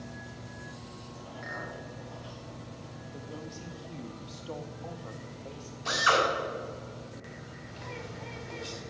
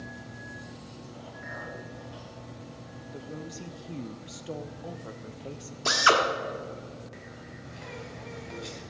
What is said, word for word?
The rosy hue stole over her face again.